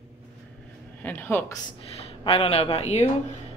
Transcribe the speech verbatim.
and hooks. I don't know about you,